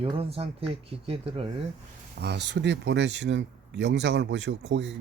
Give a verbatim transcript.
이런 상태의 기계들을 아, 수리 보내시는 영상을 보시고 고객